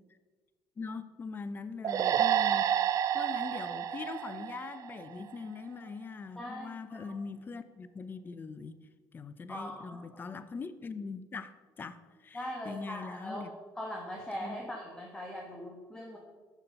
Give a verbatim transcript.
เนาะ ประมาณนั้นเลย เออ ถ้างั้นเดี๋ยวพี่ต้องขออนุญาตเบรกนิดหนึ่งได้ไหมอะ ไดเพราะว่าเผอิญมีเพื่อนมาพอดีเลย เดี๋ยวจะไดอ๋้ลงไปต้อนอ รับเขานิดหนึ่ง จ้ะ จ้ะ ได้เลยคยังไง่ะ แล้วเดี๋ยว คราวหลังมาแชอืร์ให้ฟังม อีกนะคะ อยากรู้เรื่อง